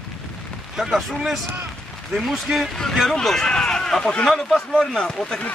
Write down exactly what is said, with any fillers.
Κακασούλης, Δημούσκη και Ρούντος. Από την άλλη Πας Φλόρινα, ο τεχνικός